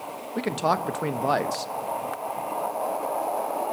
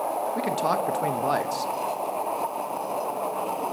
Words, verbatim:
We can talk between bites.